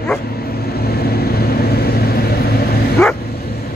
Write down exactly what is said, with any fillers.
(no speech)